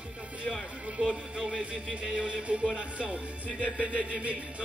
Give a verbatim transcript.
Fica pior, no gosto não existe nem eu limpo o coração. Se depender de mim, não